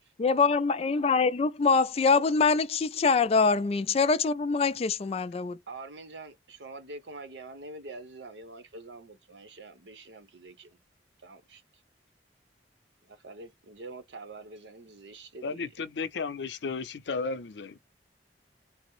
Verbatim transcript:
یه بار م- این وحید مافیا بود منو کیک کرد آرمین. چرا؟ چون رو مایکش اومده بود. آرمین جان شما دکو مگه من نمیدی عزیزم؟ یه مایک بزنم مطمئن شم بشینم تو دکمون. تمام شد. بالاخره اینجا ما تبر بزنیم زشته ولی دیگه. تو دکم داشته باشی تبر می‌زنی.